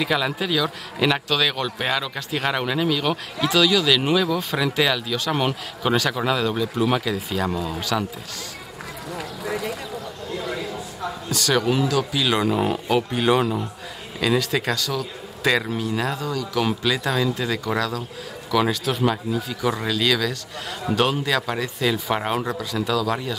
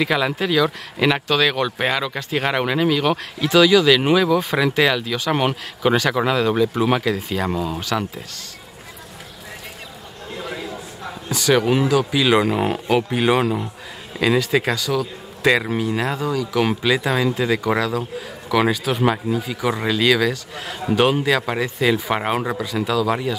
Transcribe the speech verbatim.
la anterior en acto de golpear o castigar a un enemigo, y todo ello de nuevo frente al dios Amón con esa corona de doble pluma que decíamos antes. Segundo pílono o pilono, en este caso terminado y completamente decorado con estos magníficos relieves donde aparece el faraón representado varias